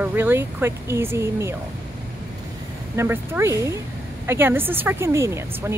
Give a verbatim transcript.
A really quick, easy meal. Number three, again, this is for convenience. When you